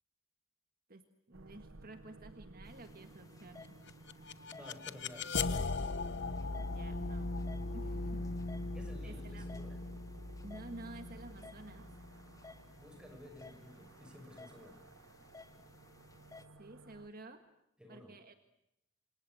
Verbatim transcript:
Pues, ¿es respuesta final o quieres opciones? No, respuesta final. Ya, no. ¿Qué es el Nilo? No, no, es el Amazonas. Búscalo, ves en el Nilo. Estoy cien por ciento seguro. ¿Sí? ¿Seguro? Seguro. Porque